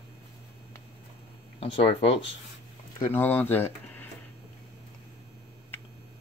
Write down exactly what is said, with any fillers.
I'm sorry, folks. Couldn't hold on to that.